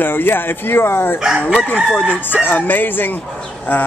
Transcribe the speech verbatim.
So yeah, if you are looking for this amazing uh,